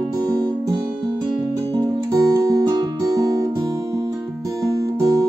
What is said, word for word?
(no speech)